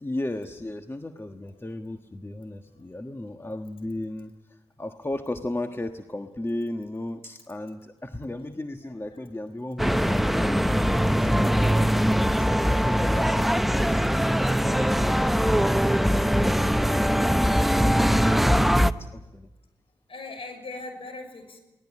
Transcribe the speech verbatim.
Yes, yes. Network has been terrible today, honestly. I don't know. I've been I've called customer care to complain, you know, and they're making it seem like maybe I'm the one who has been having hopefully. And, and they had better fix